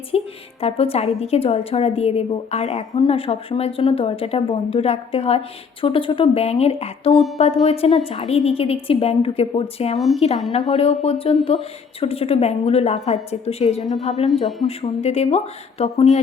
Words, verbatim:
তারপর চারিদিকে জল ছড়া দিয়ে দেব। আর এখন না সবসময়ের জন্য দরজাটা বন্ধ রাখতে হয়। ছোট ছোট ব্যাঙের এত উৎপাত হয়েছে না, চারিদিকে দেখছি ব্যাঙ ঢুকে পড়ছে, এমনকি রান্নাঘরেও পর্যন্ত ছোট ছোট ব্যাঙগুলো লাফাচ্ছে। তো সেই জন্য ভাবলাম যখন সন্ধে দেব তখনই